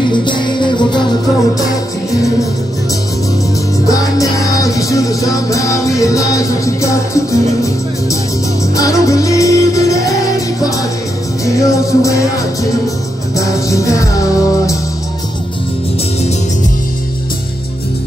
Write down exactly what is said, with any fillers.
We're gonna throw it back to you. Right now, you should have somehow realized what you got to do. I don't believe that anybody feels the way I do about you now.